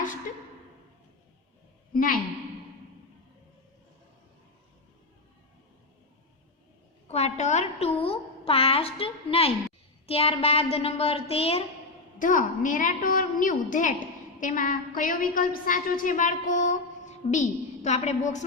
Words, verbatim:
nine. Quarter to past nine. ત્યારબાદ number તેર the narrator new that. તેમાં કયો વિકલ્પ સાચો છે બાળકો? બી. તો આપણે બોક્સ